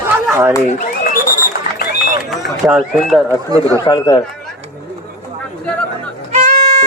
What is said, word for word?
आणि छान सुंदर अस्मित घोसाळकर